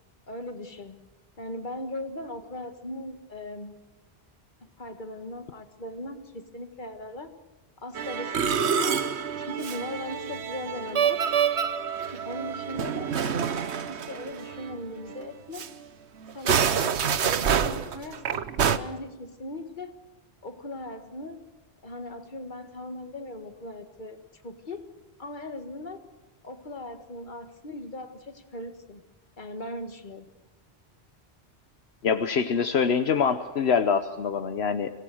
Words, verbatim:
Öyle düşün. Yani bence o yüzden okul hayatının e, faydalarından, artılarından kesinlikle yararlar. Asla düşünmüyorum. Çünkü bunlar bana çok güzel dönemler. Onun dışında işte böyle düşünmemize etmek. Bence kesinlikle okul hayatını, hani atıyorum ben tamamen demiyorum okul hayatı çok iyi ama en azından okul hayatının artısını yüzde altmışa çıkarırsın. Yani ben öyle düşünüyorum. Ya bu şekilde söyleyince mantıklı geldi aslında bana. Yani